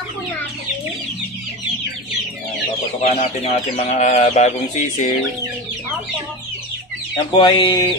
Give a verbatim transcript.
Papasukan natin ang ating mga bagong sisiw. Yan po ay